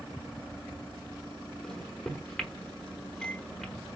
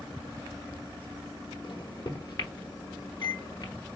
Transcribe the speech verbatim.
(no speech)